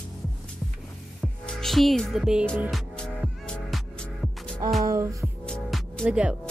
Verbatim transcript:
She's the baby of the goat.